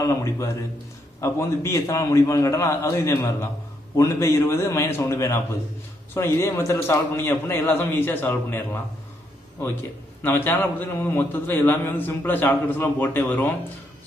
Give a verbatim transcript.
நாள் முடிப்பார். அப்போ வந்து பி எத்தனை நாள் முடிப்பான்னு கேட்டால் அதுவும் இதே மாதிரி தான். ஒன்று பை இருபது மைனஸ் ஒன்று பை நாற்பது. ஸோ இதே மெத்தடில் சால்வ் பண்ணிங்க அப்படின்னா எல்லா சமயம் ஈஸியாக சால்வ் பண்ணிடலாம். ஓகே, நம்ம சேனலை பொறுத்தவரைக்கும் வந்து மொத்தத்தில் எல்லாமே வந்து சிம்பிளாக ஷார்ட்கட்ஸ்லாம் போட்டே வரும்.